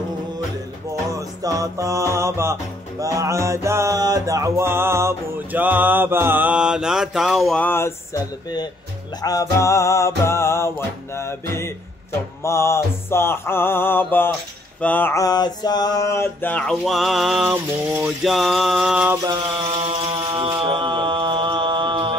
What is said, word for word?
المستطابة بعد دعوى مجابة نتوسل بالحبابة والنبي ثم الصحابة فعسى الدعوى مجابة.